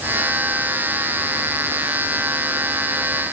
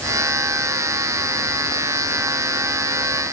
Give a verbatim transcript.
(no speech)